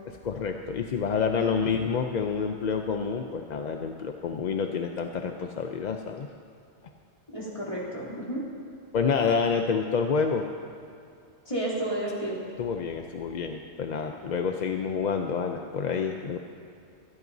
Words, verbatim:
Es correcto. Y si vas a ganar lo mismo que un empleo común, pues nada, es empleo común y no tienes tanta responsabilidad, ¿sabes? Es correcto. Uh-huh. Pues nada, Ana, ¿te gustó el juego? Sí, estuvo divertido. Estuvo bien, estuvo bien. Pues nada, luego seguimos jugando, Ana, por ahí, ¿no?